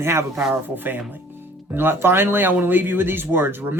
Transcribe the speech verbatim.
Have a powerful family. And finally, I want to leave you with these words. Remember